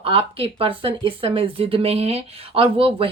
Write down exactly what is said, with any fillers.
आपके पर्सन इस समय जिद में है और वो वही